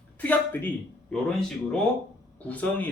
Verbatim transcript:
특약들이 이런 식으로 구성이